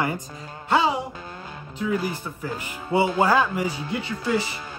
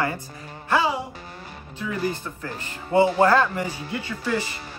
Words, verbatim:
how to release the fish. Well, what happened is you get your fish